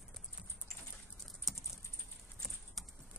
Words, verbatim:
(no speech)